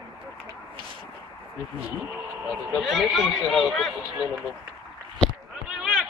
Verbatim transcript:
Ja, dus dat tenminste niet zo heel goed verslimmend.